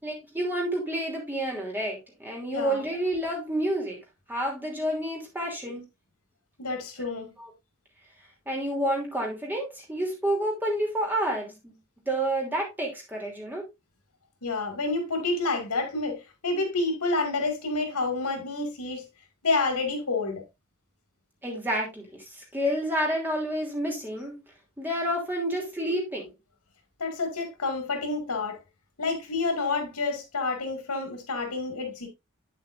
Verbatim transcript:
Like you want to play the piano, right? And you Yeah, already love music. Half the journey is passion. that's true. And you want confidence. You spoke openly for hours. The that takes courage, you know. Yeah, when you put it like that, may- maybe people underestimate how many seats they already hold. Exactly. Skills aren't always missing. They are often just sleeping. That's such a comforting thought. Like we are not just starting from starting at zero.